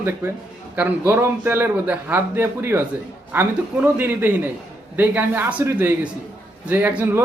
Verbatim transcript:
দেখবেন, কারণ গরম তেলের মধ্যে হাত দিয়ে পুরি আছে। আমি তো কোনো দিনই দেখি নাই, দেখে আমি আচরিত হয়ে গেছি যে একজন লোক